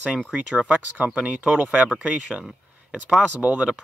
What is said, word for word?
same creature effects company, Total Fabrication. It's possible that a